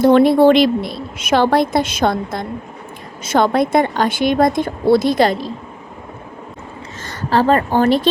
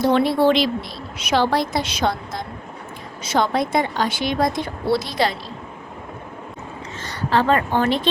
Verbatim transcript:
ধনী গরিব নেই, সবাই তার সন্তান, সবাই তার আশীর্বাদের অধিকারী। আবার অনেকে